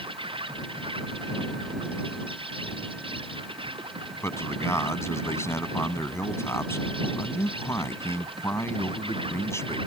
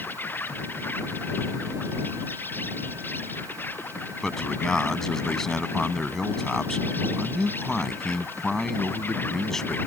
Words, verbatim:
But to the gods, as they sat upon their hilltops, a new cry came crying over the green space.